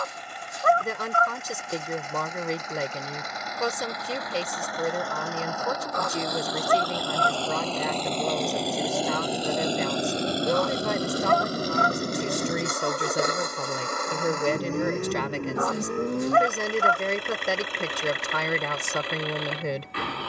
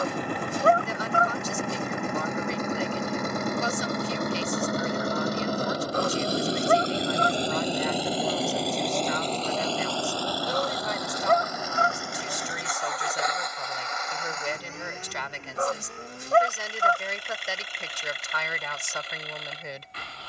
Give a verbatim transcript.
The unconscious figure Marguerite Leggetti, while some few paces further on, the unfortunate Jew was receiving on his broad back the blows of two stout leather belts, wielded by the stalwart arms of two sturdy soldiers of the Republic, who her wit and her extravagances presented a very pathetic picture of tired-out, suffering womanhood.